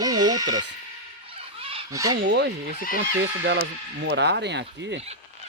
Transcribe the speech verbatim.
com outras. Então hoje, esse contexto delas morarem aqui,